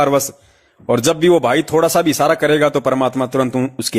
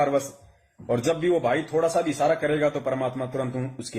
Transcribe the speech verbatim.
बस, और जब भी वो भाई थोड़ा सा भी इशारा करेगा तो परमात्मा तुरंत उसकी